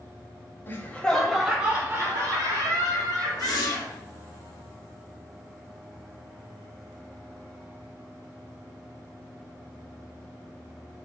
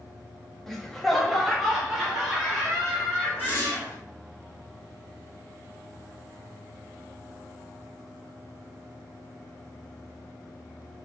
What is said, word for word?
(no speech)